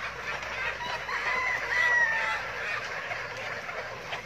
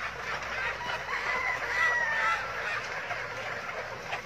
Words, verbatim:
(no speech)